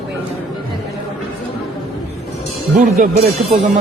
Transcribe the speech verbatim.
Burada bırakıp o zaman